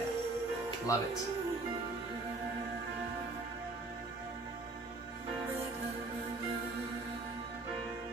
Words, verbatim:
Love it.